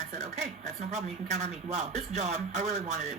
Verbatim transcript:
I said, okay, that's no problem. You can count on me. Well, this job, I really wanted it.